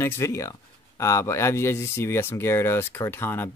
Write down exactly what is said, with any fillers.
next video. Uh, but as you see, we got some Gyarados, Cortana,